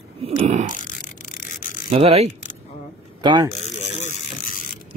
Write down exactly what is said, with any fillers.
नजर आई? कहाँ है?